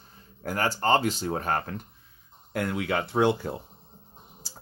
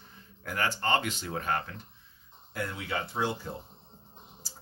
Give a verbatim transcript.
And that's obviously what happened. And we got Thrill Kill.